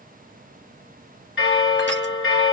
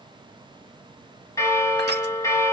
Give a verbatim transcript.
(no speech)